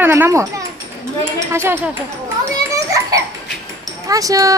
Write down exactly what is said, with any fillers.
নামো আসো আসো আসো আসো